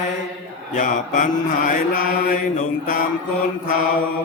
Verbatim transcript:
อย่าปัญหายลายหนุ่มตามคนเขา